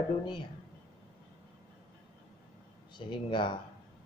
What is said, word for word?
dunia. Sehingga